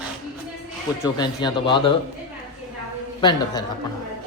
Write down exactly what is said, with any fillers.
ਪੁੱਛੋ ਕੈਂਚੀਆਂ ਤੋਂ ਬਾਅਦ ਪਿੰਡ ਫਿਰ ਆਪਣਾ